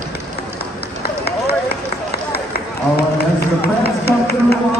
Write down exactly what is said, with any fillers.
Our next defense comes through.